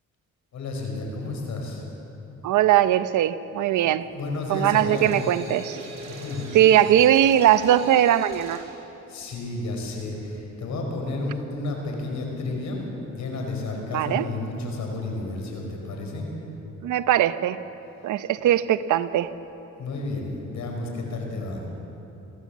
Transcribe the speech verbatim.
Hola Silvia, ¿cómo estás? Hola, Jersey. Muy bien. Buenos Con días ganas de que allá. me cuentes. Sí, aquí vi las doce de la mañana. Sí, ya sé. Te voy a poner un- una pequeña trivia llena de sarcasmo y Vale, mucho sabor y diversión, ¿te parece? me parece. Pues estoy expectante. Muy bien, veamos qué tal te va.